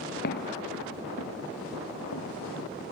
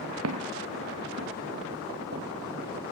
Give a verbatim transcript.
(no speech)